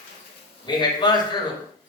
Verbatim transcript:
me head master